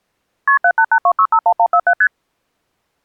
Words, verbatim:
(no speech)